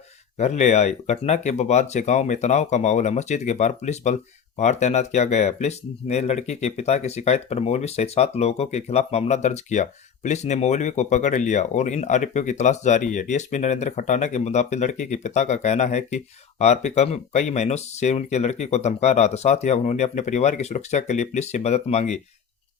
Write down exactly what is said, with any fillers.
घर ले आई। घटना के बाद से गांव में तनाव का माहौल है। मस्जिद के बाहर पुलिस बल बाहर तैनात किया गया है। पुलिस ने लड़की के पिता की शिकायत पर मौलवी सहित सात लोगों के खिलाफ मामला दर्ज किया। पुलिस ने मौलवी को पकड़ लिया और इन आरोपियों की तलाश जारी है। डीएसपी नरेंद्र खटाना के मुताबिक लड़की के पिता का कहना है कि आरोपी कई महीनों से उनकी लड़की को धमका रहा था। साथ ही उन्होंने अपने परिवार की सुरक्षा के लिए पुलिस से मदद मांगी।